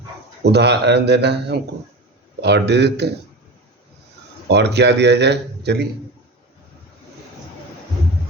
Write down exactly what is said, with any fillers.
उदाहरण देना है हमको और दे देते हैं। और क्या दिया जाए, चलिए